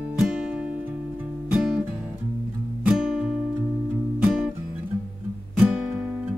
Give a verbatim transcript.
(no speech)